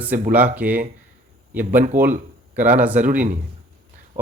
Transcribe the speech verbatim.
से बुला के ये बनकौल कराना ज़रूरी नहीं है।